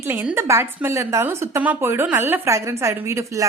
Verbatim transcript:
வீட்டில் எந்த bad smell இருந்தாலும் சுத்தமாக போயிடும். நல்ல ஃப்ராக்ரன்ஸ் ஆகிடும் வீடு ஃபுல்லாக.